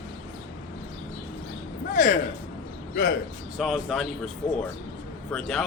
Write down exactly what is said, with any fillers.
Man, go ahead. Psalms ninety verse four. For thou